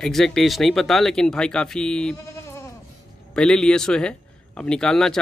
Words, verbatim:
exact as नहीं पता, लेकिन भाई काफ़ी पहले लिए सो है, अब निकालना चाह